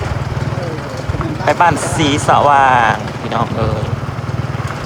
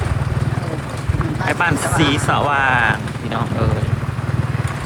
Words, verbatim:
ไทยบ้านสีสว่างพี่น้องเอ้ย